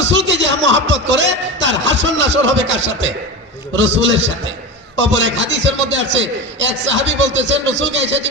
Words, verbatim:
রাসূলকে যে মহব্বত করে তার হাসর নাসর হবে কার সাথে? রাসূলের সাথে। অপর এক হাদিসের মধ্যে আছে এক সাহাবী বলতেছেন রাসূলকে এসে